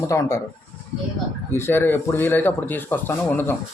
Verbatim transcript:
అమ్ముతూ ఉంటారు. ఈసారి ఎప్పుడు వీలైతే అప్పుడు తీసుకొస్తాను, వండుతాం.